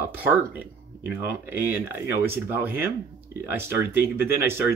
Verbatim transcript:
apartment, you know, and, you know, is it about him? I started thinking, but then I started